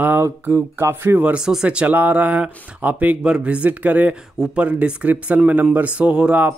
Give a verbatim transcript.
काफ़ी वर्षों से चला आ रहा है। आप एक बार विजिट करें, ऊपर डिस्क्रिप्शन में नंबर शो हो रहा है,